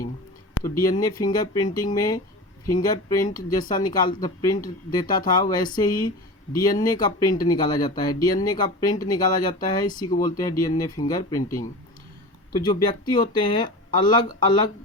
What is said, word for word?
तो DNA fingerprinting में fingerprint जैसा निकाल प्रिंट देता था वैसे ही डीएनए का प्रिंट निकाला जाता है। डीएनए का प्रिंट निकाला जाता है, इसी को बोलते हैं डीएनए फिंगरप्रिंटिंग। तो जो व्यक्ति होते हैं अलग अलग